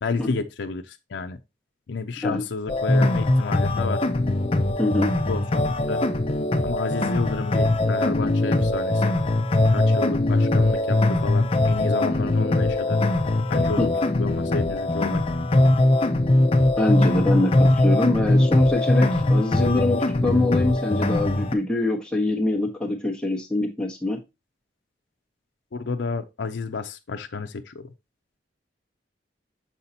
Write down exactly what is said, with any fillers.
belki getirebilir yani. Yine bir şanssızlık verme ihtimali de var. Futbol sonuçta. Ama Aziz Yıldırım bir Fenerbahçe efsanesi. Kaç yıllık başkanlık yaptı falan. En iyi zamanlarını onunla yaşadı. Bence o tutuklu olması en üzücü olay. Bence de, ben de katılıyorum. Ee, son seçenek Aziz Yıldırım'ın tutuklanma olayı mı sence daha üzücüydü, yoksa yirmi yıllık Kadıköy serisinin bitmesi mi? Burada da Aziz Bas Başkan'ı seçiyorum.